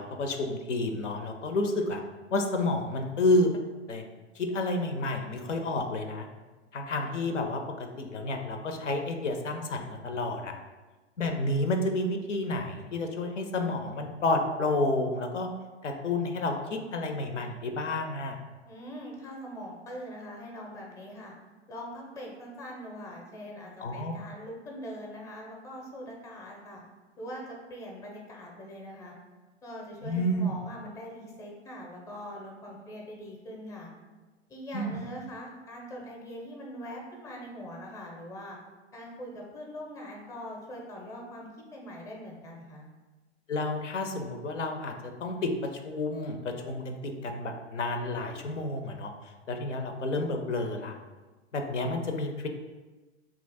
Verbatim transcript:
ก็ประชุมทีมเนาะเราก็รู้สึกอะว่าสมองมันตื้อเลยคิดอะไรใหม่ๆไม่ค่อยออกเลยนะทั้งๆที่แบบว่าปกติแล้วเนี่ยเราก็ใช้ไอเดียสร้างสรรค์มาตลอดอะแบบนี้มันจะมีวิธีไหนที่จะช่วยให้สมองมันปลอดโปร่งแล้วก็กระตุ้นให้เราคิดอะไรใหม่ๆได้บ้างอะอืมถ้าสมองตื้อนะคะให้ลองแบบนี้ค่ะลองพักเบรกสั้นๆดูค่ะเช่นอาจจะอ๋อเป็นการลุกขึ้นเดินนะคะแล้วก็สูดอากาศค่ะหรือว่าจะเปลี่ยนบรรยากาศไปเลยนะคะก็จะช่วยให้สอืมมองอะมันได้รีเซ็ตค่ะแล้วก็ลดความเครียดได้ดีขึ้นค่ะอีกอย่างหนึ่งนะคะการจดไอเดียที่มันแวบขึ้นมาในหัวนะคะหรือว่าการคุยกับเพื่อนร่วมงานก็ช่วยต่อยอดความคิดใหม่ๆได้เหมือนกันค่ะ แล้วถ้าสมมุติว่าเราอาจจะต้องติดประชุมประชุมกันติดกันแบบนานหลายชั่วโมงอะเนาะแล้วทีเนี้ยเราก็เริ่มเบลอๆแล้วแบบเนี้ยมันจะมีทริก